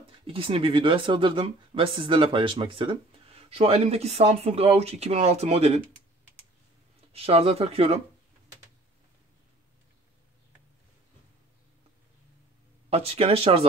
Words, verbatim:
İkisini bir videoya sığdırdım ve sizlerle paylaşmak istedim. Şu an elimdeki Samsung A üç iki bin on altı modelin şarja takıyorum. Açıkken şarj